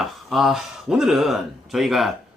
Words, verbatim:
아, 오늘은 저희가